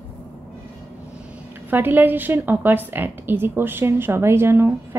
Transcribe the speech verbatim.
Fertilization occurs at, easy question, সবাই জানো।